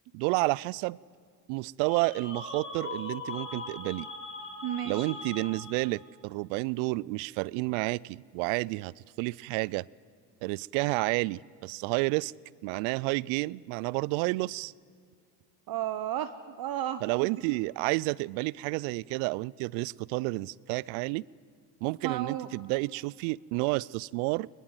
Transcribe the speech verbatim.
دول على حسب مستوى المخاطر اللي انت ممكن تقبليه. لو ماشي. انت بالنسبة لك الربعين دول مش فارقين معاكي وعادي هتدخلي في حاجة ريسكها عالي، بس هاي ريسك معناه هاي جين معناه برضه هاي لوس. اه اه فلو انت انت عايزة تقبلي بحاجة زي كده او انت الريسك توليرنس بتاعك عالي، ممكن ان انت اه تبدأي تشوفي نوع استثمار